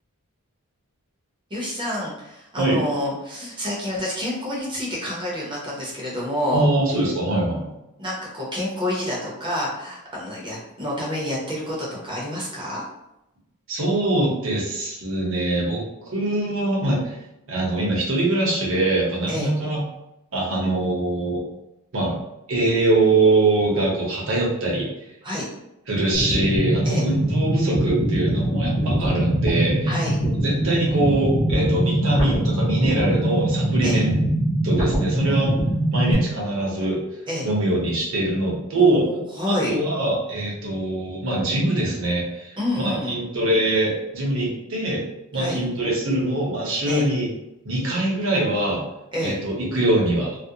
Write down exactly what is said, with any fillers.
よしさん、あはい。の、最近私健康について考えるようになったんですけれども、ああ、そうですか。はいはい。なんかこう健康維持だとか、あの、や、のためにやっていることとかありますか？そうですね。僕は、まあ、あの、今一人暮らしで、やっぱなええ、かなか、あ、あの、まあ、栄養がこう偏ったりはい、するし、あとええ、運動不足っていうのもやっぱあるんで、はい、絶対にこう、えっと、ビタミンとかミネラルのサプリええ、メントですね。それは毎日必ずええ、飲むようにしているのと、おー、あはい、とは、えっと、まあ、ジムですね。うん、まあ、うん、筋トレ、ジムに行って、まあ、はい、筋トレするのを、まあ、ええ、週ににかいぐらいは、ええ、えっと、行くようには